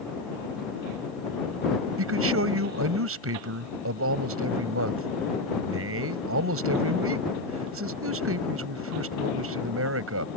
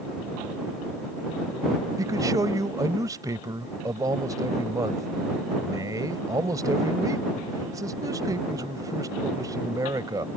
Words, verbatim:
He could show you a newspaper of almost every month, nay, almost every week, since newspapers were first published in America